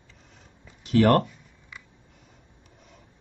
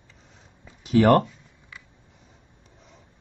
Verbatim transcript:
기억